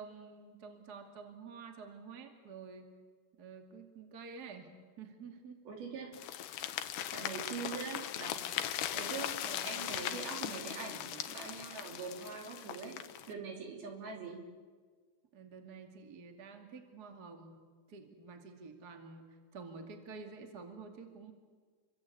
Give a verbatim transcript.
trồng trồng trọt, trồng hoa, trồng hoét rồi ờ, cứ cây ấy. Ủa thích thế. Tại này chill đấy. Đợt trước là em thấy chị up mấy cái ảnh bao nhiêu là vườn hoa các thứ ấy. Đợt này chị trồng hoa gì? Đợt này chị đang thích hoa hồng. Chị và chị chỉ toàn trồng mấy cái cây dễ sống thôi chứ cũng